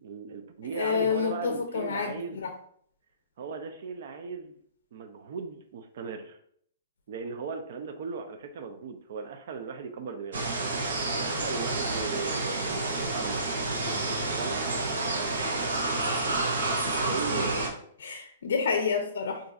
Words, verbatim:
ال- الطبيعي اه اللي آه، هو بقى متفقة الشيء اللي معاك عايز، بصراحة. هو ده الشيء اللي عايز مجهود مستمر. لان هو الكلام ده كله على فكره مجهود. هو الاسهل ان الواحد يكبر دماغه، الاسهل ان الواحد ي- يفهم فاهمني. دي حقيقة بصراحة.